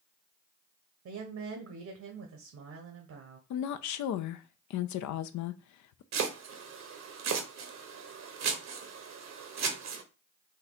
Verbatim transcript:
The young man greeted him with a smile and a bow. I'm not sure, answered Ozma.